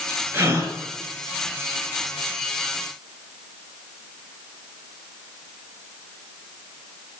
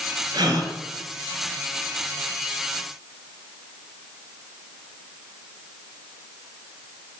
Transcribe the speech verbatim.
(no speech)